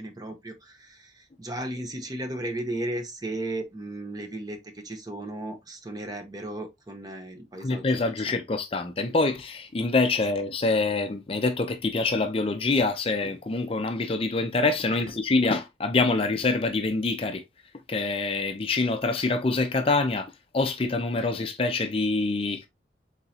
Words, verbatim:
proprio. Già lì in Sicilia dovrei vedere se mh, le villette che ci sono stonerebbero con eh, il paesaggio. Il paesaggio circostante. Poi invece, se hai detto che ti piace la biologia, se comunque è un ambito di tuo interesse, noi in Sicilia abbiamo la riserva di Vendicari, che è vicino tra Siracusa e Catania, ospita numerose specie di